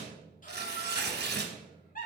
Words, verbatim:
(no speech)